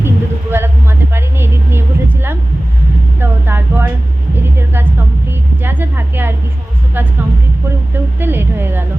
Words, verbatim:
কিন্তু দুপুরবেলা ঘুমাতে পারিনি, এডিট নিয়ে বসেছিলাম। তো তারপর এডিটের কাজ কমপ্লিট, যা যা থাকে আর কি, সমস্ত কাজ কমপ্লিট করে উঠতে উঠতে লেট হয়ে গেল।